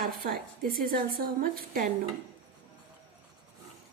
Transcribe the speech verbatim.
R five. This is also how much? ten ohm.